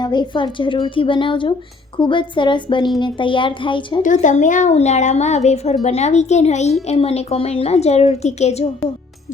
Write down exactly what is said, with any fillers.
Wafer જરૂરથી બનાવજો, ખૂબ જ સરસ બનીને તૈયાર થાય છે। તો તમે આ ઉનાળામાં વેફર બનાવી કે નહીં એ મને કોમેન્ટમાં જરૂરથી કહેજો।